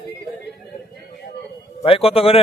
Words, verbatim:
ভাই কত করে?